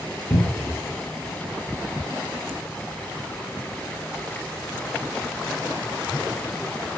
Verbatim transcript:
(no speech)